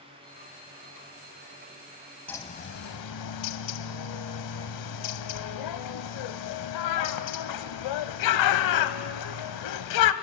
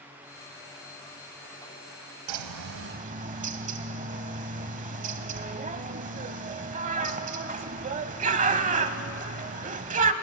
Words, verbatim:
(no speech)